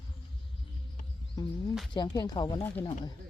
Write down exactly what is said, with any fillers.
อืมเสียงเพลงเขาบ่น่าพี่น้องเลย